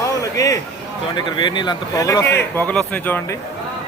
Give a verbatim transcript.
చూడండి ఇక్కడ వేడి నీళ్ళు అంత పొగలు వస్తున్నాయి పొగలు వస్తున్నాయి చూడండి.